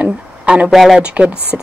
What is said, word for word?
and a well-educated citizen.